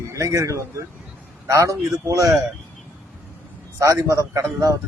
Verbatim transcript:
இளைஞர்கள் வந்து நானும் இது போல சாதி மதம் கடந்துதான் வந்து